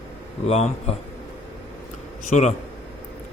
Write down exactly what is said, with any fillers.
lampa. Sonra